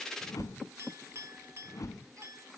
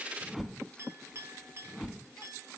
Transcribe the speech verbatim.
(no speech)